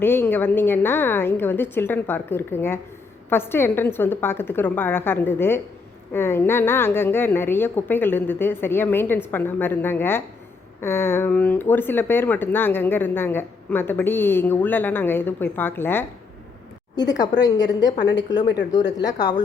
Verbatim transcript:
அப்படியே இங்கே வந்தீங்கன்னா இங்கே வந்து சில்ட்ரன் பார்க் இருக்குங்க. ஃபஸ்ட்டு என்ட்ரன்ஸ் வந்து பார்க்கறதுக்கு ரொம்ப அழகாக இருந்தது. என்னென்னா அங்கங்கே நிறைய குப்பைகள் இருந்தது, சரியாக மெயின்டெனன்ஸ் பண்ணாமல் இருந்தாங்க. ஒரு சில பேர் மட்டும்தான் அங்கங்கே இருந்தாங்க, மற்றபடி இங்கே உள்ளெல்லாம் நாங்கள் எதுவும் போய் பார்க்கல. இதுக்கப்புறம் இங்கேருந்து பன்னெண்டு கிலோமீட்டர் தூரத்தில் காவல்